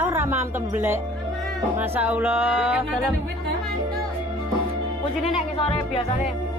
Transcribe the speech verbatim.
Ora mantem blek. Masya Allah. Dalam kucine nek ngisore biasane